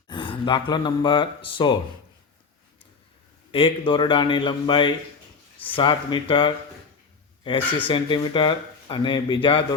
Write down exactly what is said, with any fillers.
દાખલો નંબર સોળ. એક દોરડાની લંબાઈ સાત મીટર એંસી સેન્ટીમીટર અને બીજા